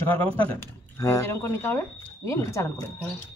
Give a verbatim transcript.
খাওয়ার ব্যবস্থা আছে? হ্যাঁ, এরকম করে নিতে হবে, নিয়ে মুখে চালান করে দিতে হবে।